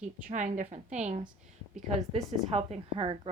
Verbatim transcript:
keep trying different things because this is helping her grow